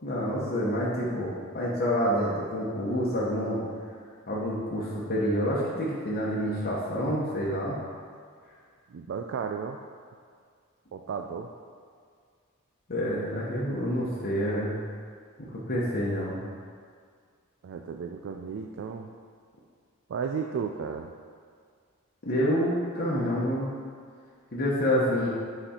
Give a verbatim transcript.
Não, sei, mas tipo, pra entrar lá dentro, concurso, algum, algum curso superior, acho que tem que ter na administração, sei lá. Bancário, não? Contador. É, aí eu não sei, é, nunca pensei não. Eu também nunca vi, então. Mas e tu, cara? Eu, caramba, queria ser assim.